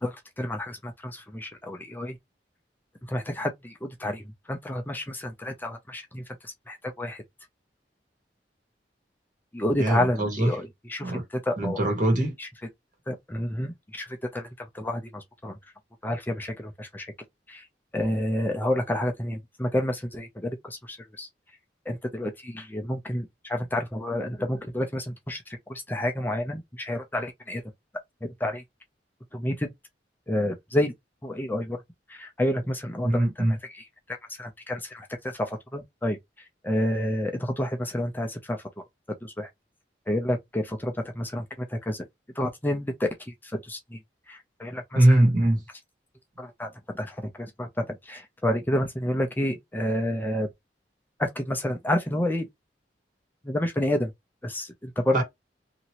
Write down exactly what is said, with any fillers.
لو أنت بتتكلم على حاجة اسمها transformation أو الAI أنت محتاج حد يaudit عليهم، فأنت لو هتمشّي مثلًا تلاتة أو هتمشّي اتنين فأنت س محتاج واحد يaudit ياه! على بتهزر! الAI يشوف الdata آه، للدرجة دي؟ يشوف الdata اهم، يشوف الdata اللي أنت مطبّعها دي مضبوطة والّا مش مضبوطة، هل فيها مشاكل والّا ما فيهاش مشاكل. آآ هاقول لك على حاجة تانية، في مجال مثلًا زي مجال الcustomer service أنت دلوقتي ممكن مش عارف أنت عارف الموضوع ده والّا لأ، أنت ممكن دلوقتي مثلًا تخش تrequest حاجة معيّنة مش هيرُد عليك بني آدم، لأ هيرُد عليك automated آآ زي هو إيه آي برضه، هيقول لك مثلًا آه طَب إمم، أنت إمم. محتاج إيه، محتاج مثلًا تكنسل، محتاج تدفع فاتورة، طيب آآ اضغط واحد مثلًا لو أنت عايز تدفع الفاتورة، فتدوس واحد، هيقول لك الفاتورة بتاعتك مثلًا قيمتها كذا، اضغط اتنين للتأكيد فتدوس اتنين، هيقول لك مثلًا إمم، إمم. الcredit card بتاعتك فتدخّل الcredit card بتاعتك، فبعد كده مثلًا يقول لك إيه آآ أكد مثلًا عارف اللي هو إيه، إن ده مش بني آدم، بس أنت برضه أ